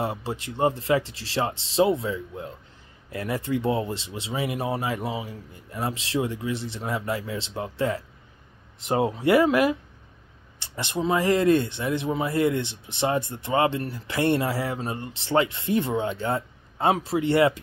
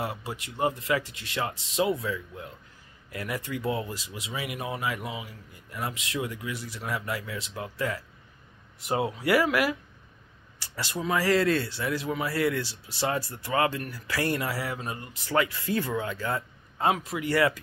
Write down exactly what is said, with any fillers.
uh, but you love the fact that you shot so very well. And that three ball was, was raining all night long, and, and I'm sure the Grizzlies are going to have nightmares about that. So, yeah, man, that's where my head is. That is where my head is. Besides the throbbing pain I have and a slight fever I got, I'm pretty happy.